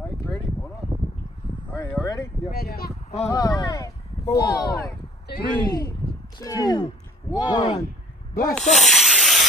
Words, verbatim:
All right, ready? Hold on. All right, y'all ready? Yeah. Ready. Yeah. Five, four, three, two, one. Blast up.